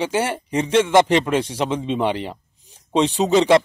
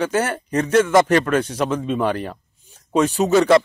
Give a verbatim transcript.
कहते हैं हृदय तथा फेफड़े से संबंधित बीमारियां, कोई शुगर का